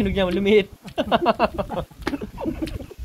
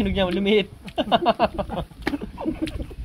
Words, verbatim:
Bigyan mo lumit.